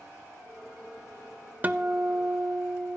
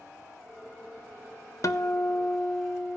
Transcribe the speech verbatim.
(no speech)